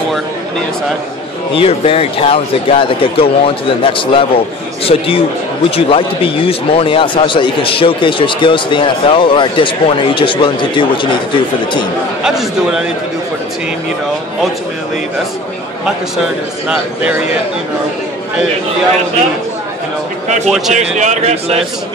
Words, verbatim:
Four on the other side. You're a very talented guy that could go on to the next level. So do you, would you like to be used more on the outside so that you can showcase your skills to the N F L, or at this point are you just willing to do what you need to do for the team? I just do what I need to do for the team, you know. Ultimately, that's my concern is not there yet, you know. And, yeah, I will be, you know, fortunate to be blessed.